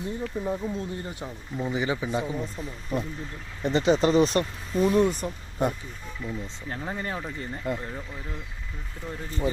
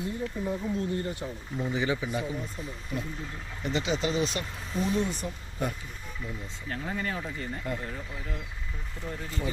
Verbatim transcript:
മൂന്ന് കിലോ ചാണകം മൂന്ന് കിലോ പിണ്ണാക്കും എന്നിട്ട് എത്ര ദിവസം? മൂന്ന് ദിവസം മൂന്ന് ദിവസം ഞങ്ങൾ എങ്ങനെയാ ചെയ്യുന്നത്?